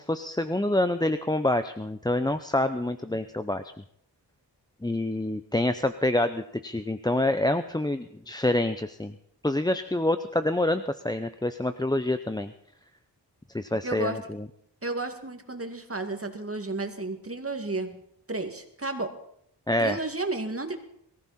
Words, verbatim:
fosse o segundo ano dele como Batman, então ele não sabe muito bem ser o Batman. E tem essa pegada de detetive, então é, é um filme diferente, assim. Inclusive, acho que o outro tá demorando pra sair, né? Porque vai ser uma trilogia também. Não sei se vai Eu sair ano que gosto, vem. eu gosto muito quando eles fazem essa trilogia, mas assim, trilogia, três, acabou. É, Trilogia mesmo, não tem.